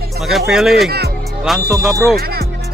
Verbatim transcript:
pakai peeling, langsung gabruk.